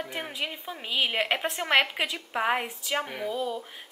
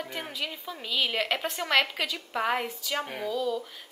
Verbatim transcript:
tendo é. dia de família, é pra ser uma época de paz, de amor,